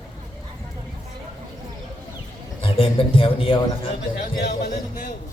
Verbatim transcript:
เดินเป็นแถวเดียวนะครับเดินเป็นแถวเดียวมาเลย